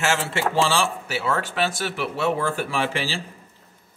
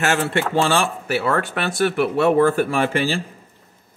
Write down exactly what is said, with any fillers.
haven't picked one up. They are expensive, but well worth it in my opinion.